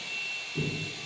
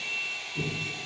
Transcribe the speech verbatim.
(no speech)